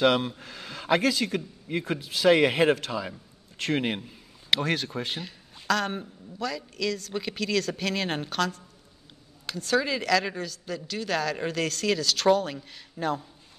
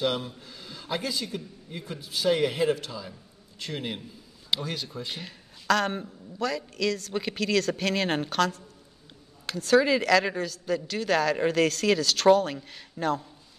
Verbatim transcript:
um, I guess you could you could say ahead of time, tune in. Oh, here's a question. Um, what is Wikipedia's opinion on con concerted editors that do that, or they see it as trolling? No.